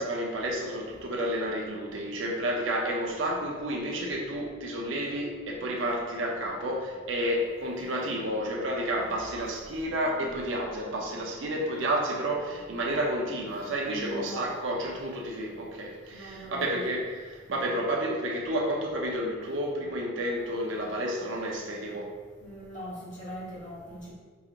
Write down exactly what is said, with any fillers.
vado in palestra soprattutto per allenare i glutei, cioè in pratica è uno stacco in cui invece che tu ti sollevi e poi riparti da capo, è continuativo, cioè in pratica abbassi la schiena e poi ti alzi, abbassi la schiena e poi ti alzi, però in maniera continua, sai, qui c'è uno stacco, a un certo punto ti fermo, ok. Vabbè, perché, vabbè, probabilmente perché tu, a quanto ho capito, il tuo primo intento della palestra non è estetico. No, sinceramente no.